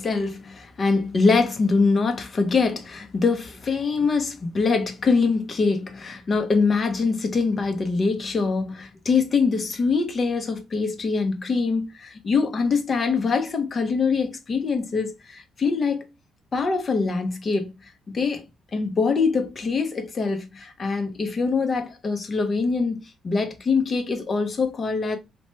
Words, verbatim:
self. And let's do not forget the famous blood cream cake. Now imagine sitting by the lake shore, tasting the sweet layers of pastry and cream. You understand why some culinary experiences feel like part of a landscape. They embody the place itself. And if you know that uh, Slovenian blood cream cake is also called like